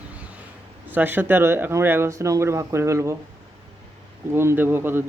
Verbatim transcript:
চারশো তেরো এখন আমরা এগারো অঙ্ক করে ভাগ করে ফেলবো, গুণ দেবো কত